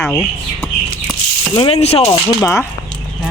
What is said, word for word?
เอามันเป็นสองคุณบ่